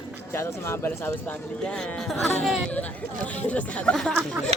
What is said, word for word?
Shout out sa mga Balasawis family yan.